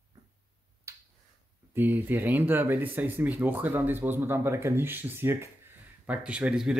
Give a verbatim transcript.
die, die Ränder, weil das ist nämlich nachher dann das, was man dann bei der Garnische sieht, praktisch, weil das wird